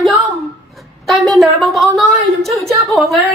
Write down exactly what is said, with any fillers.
nhôm tay bên nào bông bông nói nhung chưa chưa buồn à